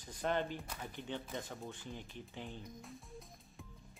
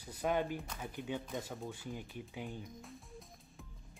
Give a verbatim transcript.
Você sabe, aqui dentro dessa bolsinha aqui tem